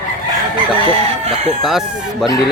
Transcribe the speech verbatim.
Dako, dako taas, bandila.